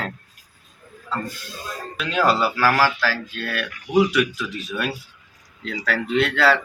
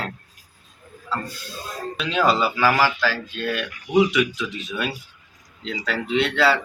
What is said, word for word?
হলফনামা তাই যে ভুল তথ্য দিছেন যে তাই দুই হাজার